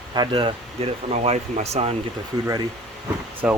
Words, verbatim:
Had to get it for my wife and my son, get their food ready. So